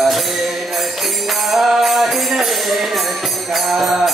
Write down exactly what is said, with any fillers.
Hare Krishna, Hare Krishna.